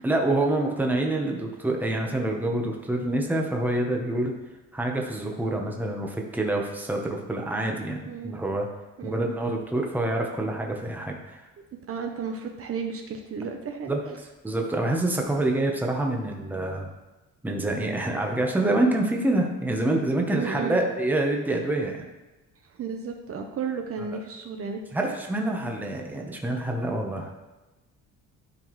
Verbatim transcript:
لا، وهم مقتنعين ان الدكتور يعني مثلا لو جابوا دكتور نسا فهو يقدر يقول حاجة في الذكورة مثلا وفي الكلى وفي الصدر وفي كل عادي، يعني هو مجرد ان هو دكتور فهو يعرف كل حاجة في اي حاجة. اه انت المفروض تحلي مشكلتي دلوقتي حالا. بالظبط بالظبط. انا بحس الثقافة دي جاية بصراحة من ال من زمان يعني، على فكرة عشان زمان كان في كده يعني، زمان زمان كان الحلاق يدي أدوية يعني. بالظبط اه كله كان ليه في الشغل يعني. مش عارف اشمعنى الحلاق يعني، اشمعنى الحلاق والله.